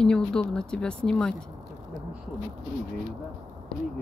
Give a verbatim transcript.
Неудобно тебя снимать.